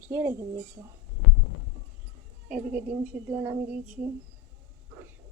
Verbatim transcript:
উঠিয়ে রেখে দিয়েছি। এদিকে ডিম সিদ্ধ নামিয়ে দিয়েছি।